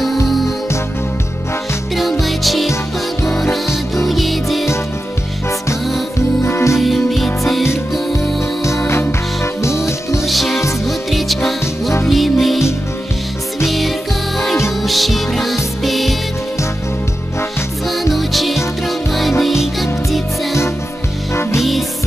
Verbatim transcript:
Трамвайчик по городу едет с попутным ветерком. Вот площадь, вот речка, вот длинный сверкающий проспект. Звоночек трамвайный, как птица, весь